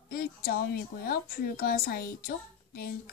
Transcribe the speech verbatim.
일 점이고요. 불가사의족 랭크